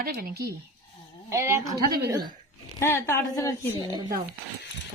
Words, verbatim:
দেবে নাকি? হ্যাঁ, তা দাও।